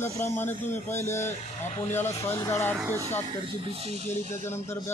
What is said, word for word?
त्याप्रमाणे तुम्ही पहिले आपण याला soil guard R P S शहात्तर ची ड्रिचिंग केली, त्याच्यानंतर